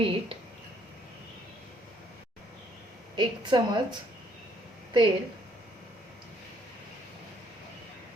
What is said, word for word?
मीठ, एक चमच तेल,